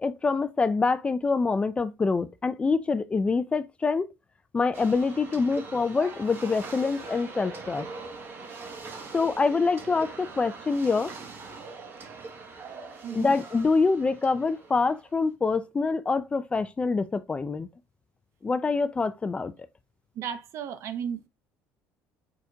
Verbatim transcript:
it from a setback into a moment of growth, and each re- reset strength my ability to move forward with resilience and self trust. So, I would like to ask a question here that do you recover fast from personal or professional disappointment? What are your thoughts about it? That's a, I mean,